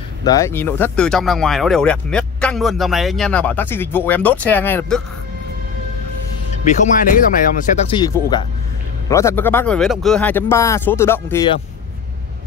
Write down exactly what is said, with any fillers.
Đấy, nhìn nội thất từ trong ra ngoài nó đều đẹp, nét căng luôn. Dòng này anh em là bảo taxi dịch vụ em đốt xe ngay lập tức. Vì không ai lấy cái dòng này là xe taxi dịch vụ cả. Nói thật với các bác về với động cơ hai chấm ba số tự động thì